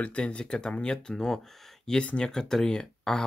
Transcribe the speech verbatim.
претензий к этому нет, но есть некоторые